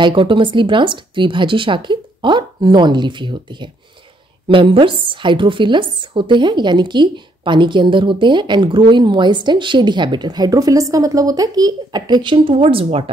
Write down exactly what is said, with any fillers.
Dichotomously branched द्विभाजी शाखित और non leafy होती है। मेंबर्स हाइड्रोफिलस होते हैं यानी कि पानी के अंदर होते हैं and grow in moist and shady habitat. Hydrophilous का मतलब होता है कि अट्रैक्शन टुवर्ड्स वाटर,